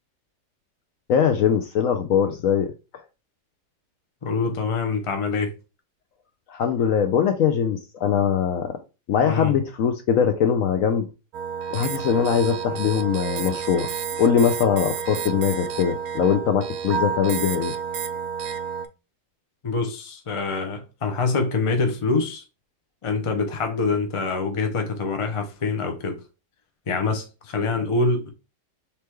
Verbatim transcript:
يا جيمس، ايه الاخبار؟ ازيك؟ كله تمام، انت عامل ايه؟ الحمد لله. بقول لك يا جيمس، انا معايا حبه امم فلوس كده راكنهم على جنب، وحاسس ان انا عايز افتح بيهم آه، مشروع. قول لي مثلا على افكار في دماغك كده، لو انت معاك الفلوس ده تعمل بيها ايه؟ بص، آه على حسب كمية الفلوس انت بتحدد انت وجهتك هتبقى رايحة فين او كده. يعني مثلا خلينا نقول